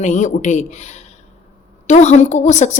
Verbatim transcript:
नहीं उठे तो हमको वो सक्सेस